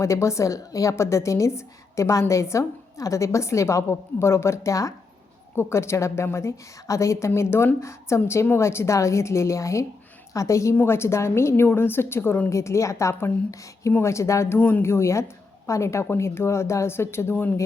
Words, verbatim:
मध्ये बसल या पद्धतीनेच ते बांधायचं. आता ते बसले बाबा बरोबर त्या कुकरच्या डब्यामध्ये. आता इथं मी दोन चमचे मुगाची डाळ घेतलेली आहे. आता ही मुगाची डाळ मी निवडून स्वच्छ करून घेतली. आता आपण ही मुगाची डाळ धुवून घेऊयात. पाणी टाकून ही धु डाळ स्वच्छ धुवून घे